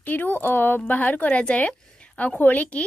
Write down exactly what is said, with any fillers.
माटीरू बाहर करा जाए खोलिकी